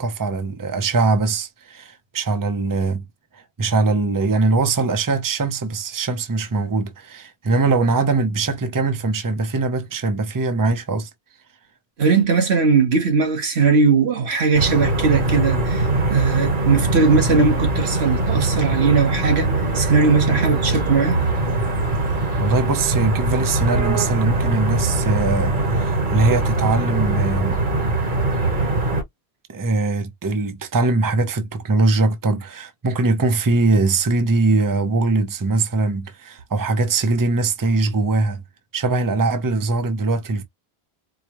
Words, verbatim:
نتوقف على الأشعة بس، مش على ال مش على ال يعني نوصل لأشعة الشمس بس الشمس مش موجودة. إنما لو انعدمت بشكل كامل فمش هيبقى فيه نبات، مش هيبقى فيه معيشة أصلا. طب انت مثلا جه في دماغك سيناريو او حاجه شبه كده كده، آه، نفترض مثلا ممكن تحصل تأثر علينا او حاجه، سيناريو مثلا حابب تشاركه معايا؟ والله بص، جه في بالي السيناريو مثلا اللي ممكن الناس آه، اللي هي تتعلم آه، آه، تتعلم حاجات في التكنولوجيا أكتر. ممكن يكون في ثري دي وورلدز مثلا، أو حاجات ثري دي الناس تعيش جواها، شبه الألعاب اللي ظهرت دلوقتي